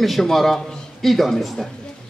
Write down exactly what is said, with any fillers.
شما را ای دانسته.